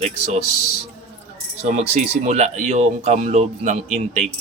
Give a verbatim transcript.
exhaust. So magsisimula yung cam lobe ng intake